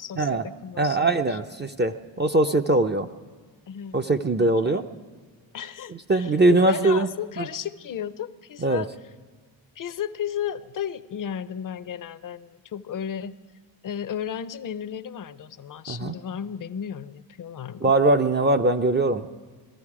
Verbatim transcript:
Ha, Sosyete ha, aynen kumasıdır. işte o sosyete oluyor. O Evet. şekilde oluyor. İşte bir de Yani üniversitede. aslında Heh, karışık yiyorduk. Pizza, evet. pizza, pizza da yerdim ben genelde. Hani çok öyle e, öğrenci menüleri vardı o zaman. Aha. Şimdi var mı bilmiyorum. Yapıyorlar mı? Var var, yine var, ben görüyorum.